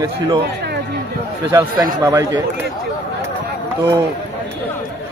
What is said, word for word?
ছিল special thanks বাবাইকে। তো